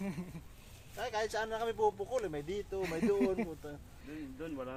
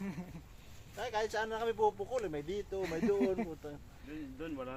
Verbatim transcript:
Kahit saan na kami pupukol, eh. May dito, may doon. Doon, doon wala.